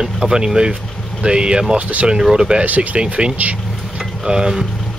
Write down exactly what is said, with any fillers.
I've only moved the uh, master cylinder rod about a sixteenth inch. Um,